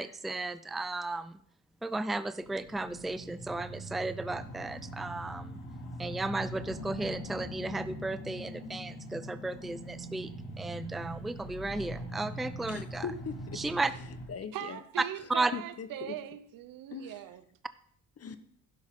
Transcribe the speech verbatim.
and um, we're gonna have us a great conversation. So I'm excited about that. Um, and y'all might as well just go ahead and tell Anita happy birthday in advance, because her birthday is next week, and uh, we're gonna be right here. Okay, glory to God. She might. Thank you. Happy birthday to you.